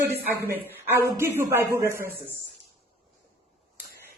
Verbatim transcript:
this argument, I will give you Bible references.